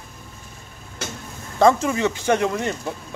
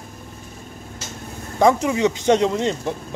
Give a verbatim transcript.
빵두릅 이거 비싸죠, 어머님?